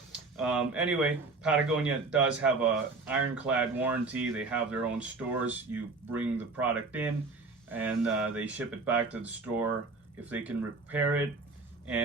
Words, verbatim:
Um, anyway, Patagonia does have a ironclad warranty. They have their own stores. You bring the product in and uh, they ship it back to the store. If they can repair it